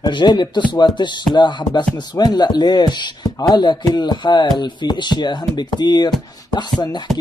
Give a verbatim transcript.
رجال بتسوى تشلح بس نسوان لا ليش. على كل حال في اشياء اهم بكتير، احسن نحكي